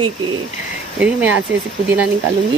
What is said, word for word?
ये मैं यहाँ से ऐसे पुदीना निकालूंगी।